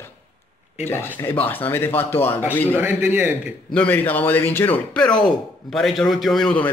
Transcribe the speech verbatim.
E cioè, basta. E basta, non avete fatto altro. Assolutamente niente. Noi meritavamo di vincere noi, però un pareggio all'ultimo minuto